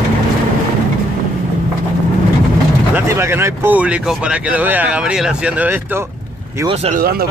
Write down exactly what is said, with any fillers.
Lástima que no hay público para que lo vea Gabriel haciendo esto y vos saludando